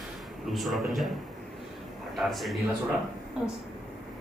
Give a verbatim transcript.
Loose soda पंजा, आठ से ढीला सोडा।